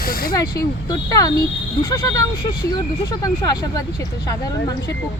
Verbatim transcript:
উত্তর দেবে। আর সেই উত্তরটা আমি দুশো শতাংশ শিওর, দুশো শতাংশ আশাবাদী সেটা সাধারণ মানুষের পক্ষে